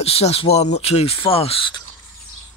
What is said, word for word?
So that's why I'm not too fussed.